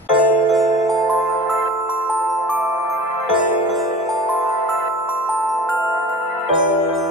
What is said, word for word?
(no speech)